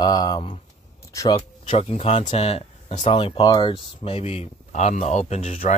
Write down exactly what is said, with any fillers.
um, truck trucking content, installing parts, maybe out in the open, just driving.